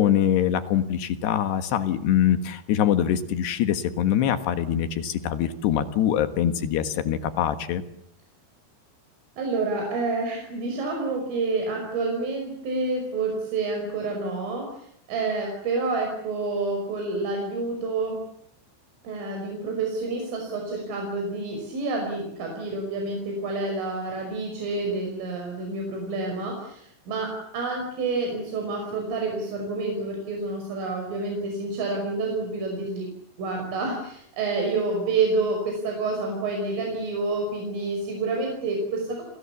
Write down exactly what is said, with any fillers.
la complicità, sai, mhmm, diciamo dovresti riuscire secondo me a fare di necessità virtù, ma tu, ehm, pensi di esserne capace? Allora, ehm, diciamo che attualmente forse ancora no, ehm, però ecco con l'aiuto, ehm, di un professionista sto cercando di sia di capire ovviamente qual è la radice del del mio problema, ma anche insomma affrontare questo argomento, perché io sono stata ovviamente sincera fin da subito a dirgli: "Guarda, ehm, io vedo questa cosa un po' in negativo, quindi sicuramente questa co"